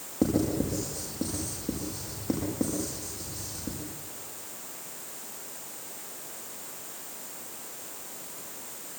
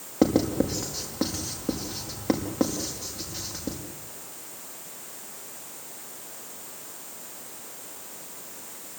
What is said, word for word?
(no speech)